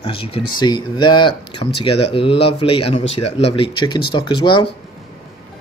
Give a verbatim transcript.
as you can see there, come together lovely, and obviously that lovely chicken stock as well.